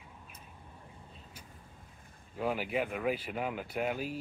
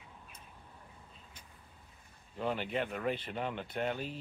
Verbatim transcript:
Going to get the racing on the telly.